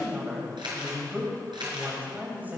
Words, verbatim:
another, living proof. One client is